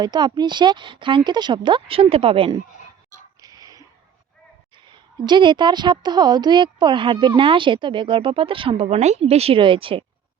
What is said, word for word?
হয়তো আপনি সে কাঙ্ক্ষিত শব্দ শুনতে পাবেন। যদি তার সপ্তাহ দুই এক পর হার্টবিট না আসে তবে গর্ভপাতের সম্ভাবনাই বেশি রয়েছে।